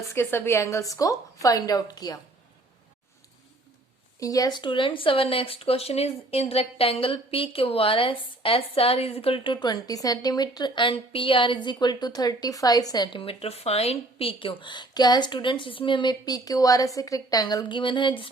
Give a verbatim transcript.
के सभी एंगल्स को फाइंड आउट किया। Yes students, our next question is in rectangle P Q R S S R is equal to twenty centimeter and P R is equal to thirty-five centimeter. Find P Q. क्या है students, इसमें हमें P Q R S एक rectangle given है जिस